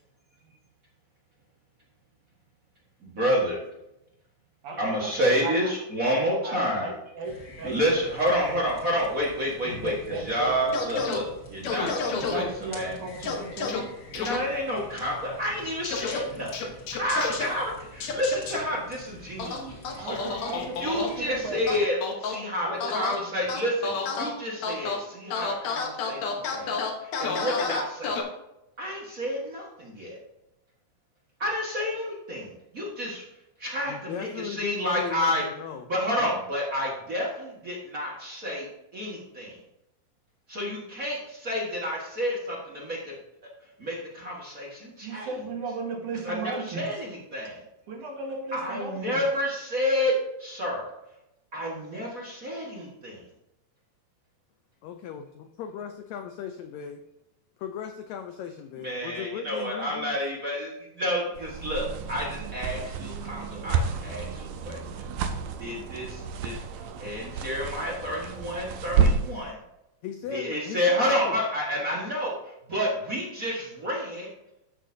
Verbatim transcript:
Brother, I'm going to say this one more time. Listen, hold on, hold on, hold on. Wait, wait, wait, wait. Because y'all, look, you're not supposed to, man. No, that ain't no compliment. I ain't even shook nothing. Listen to my disingenuous. You just said, see how the I was like, listen, you just said, see how I ain't said nothing yet. I didn't say anything. You just tried to make it seem like I, but hold on, but I definitely did not say anything. So you can't say that I said something to make it make the conversation change. You said we're not going to bless I never said anything. We're not going to bless I never said, sir, I never said anything. Okay, well, progress the conversation, Big. Progress the conversation, Big. Man, we're just, we're you know what, I'm not even, no, because look, I just asked you, I just asked you a question. Did this, this, in Jeremiah thirty-one, thirty-one, he said, it, it he said, hold on, and I know, but we just read